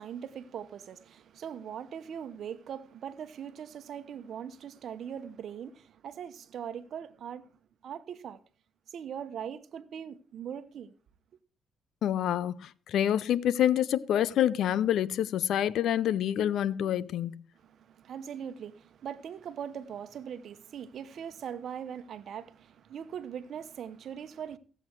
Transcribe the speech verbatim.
scientific purposes. So, what if you wake up, but the future society wants to study your brain as a historical art artifact? See, your rights could be murky. Wow, cryosleep isn't just a personal gamble, it's a societal and the legal one too, I think. Absolutely. But think about the possibilities. See, if you survive and adapt, you could witness centuries for